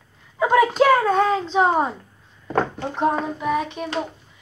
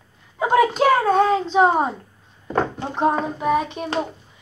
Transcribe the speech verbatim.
But again, hangs on. I'm coming back in the